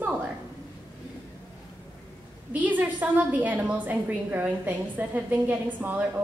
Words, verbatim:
smaller. These are some of the animals and green growing things that have been getting smaller over